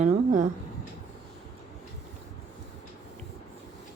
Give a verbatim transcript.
నేను